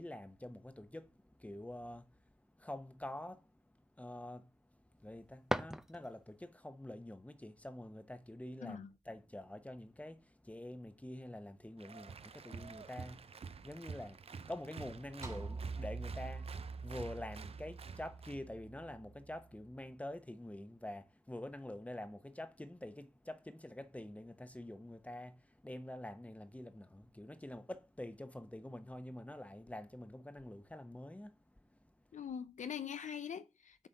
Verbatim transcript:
làm cho một cái tổ chức kiểu uh, không có uh, vậy ta nó, nó gọi là tổ chức không lợi nhuận á chị, xong rồi người ta kiểu đi làm ừ. tài trợ cho những cái trẻ em này kia hay là làm thiện nguyện này, cái tự nhiên người ta giống như là có một cái nguồn năng lượng để người ta vừa làm cái job kia, tại vì nó là một cái job kiểu mang tới thiện nguyện, và vừa có năng lượng để làm một cái job chính, tại cái job chính sẽ là cái tiền để người ta sử dụng, người ta đem ra làm này làm kia làm nọ, kiểu nó chỉ là một ít tiền trong phần tiền của mình thôi, nhưng mà nó lại làm cho mình có một cái năng lượng khá là mới á. Ừ, cái này nghe hay đấy.